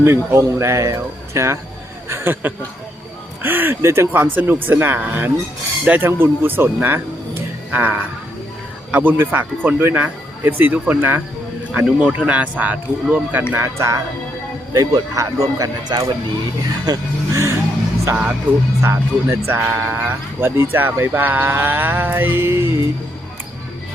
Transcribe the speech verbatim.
หนึ่งองค์แล้วนะได้ทั้งความสนุกสนานได้ทั้งบุญกุศลนะอ่าเอาบุญไปฝากทุกคนด้วยนะ เอฟ ซี ทุกคนนะอนุโมทนาสาธุร่วมกันนะจ๊ะได้บวชพระร่วมกันนะจ๊ะวันนี้ สาธุสาธุนะจ๊ะวันนี้จ้าบ๊ายบาย